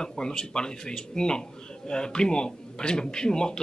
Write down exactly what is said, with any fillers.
quando si parla di Facebook. No, eh, primo, per esempio, il primo motto